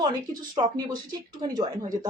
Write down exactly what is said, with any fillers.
অনেক কিছু স্টক নিয়ে বসেছি, একটুখানি জয়েন হয়ে যেতে